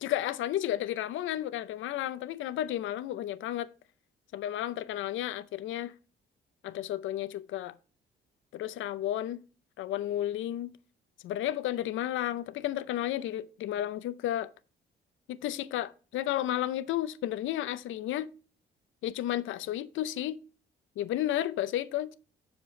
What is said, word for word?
Juga asalnya juga dari Lamongan, bukan dari Malang. Tapi kenapa di Malang kok banyak banget? Sampai Malang terkenalnya akhirnya ada sotonya juga. Terus rawon, rawon nguling. Sebenarnya bukan dari Malang, tapi kan terkenalnya di di Malang juga. Itu sih Kak. Saya kalau Malang itu sebenarnya yang aslinya ya cuman bakso itu sih. Ya bener, bakso itu aja.